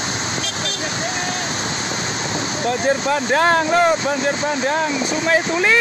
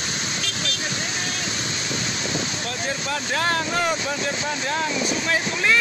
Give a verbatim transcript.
Banjir bandang loh, banjir bandang Sungai Tuli.